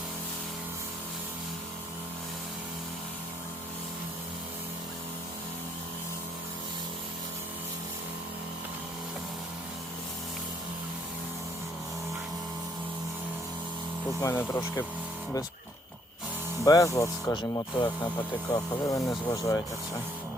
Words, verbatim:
Тут в мене трошки без... безлад, скажімо так, на патиках, але ви не зважайте це.